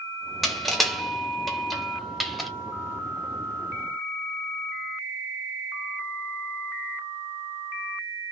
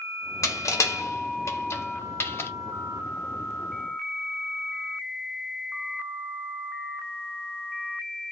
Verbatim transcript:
(no speech)